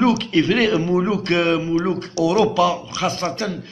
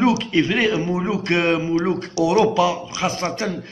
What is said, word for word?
ملوك إفريقيا، ملوك ملوك أوروبا خاصة